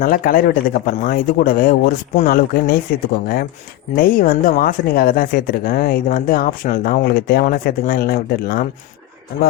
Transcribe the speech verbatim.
நல்லா கலரி விட்டதுக்கப்புறமா இது கூடவே ஒரு ஸ்பூன் அளவுக்கு நெய் சேர்த்துக்கோங்க. நெய் வந்து வாசனைக்காக தான் சேர்த்துருக்கேன். இது வந்து ஆப்ஷனல் தான், உங்களுக்கு தேவையான சேர்த்துக்கலாம் இல்லைனா விட்டுடலாம். நம்ம